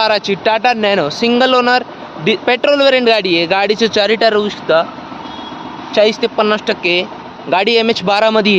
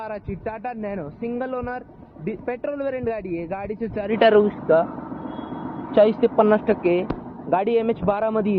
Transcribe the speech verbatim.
बाराची Tata nano single owner petrol variant गाडी आहे. गाडीचं चारी टायर होऊ शकतं चाळीस ते पन्नास टक्के. गाडी एम एच बारामध्ये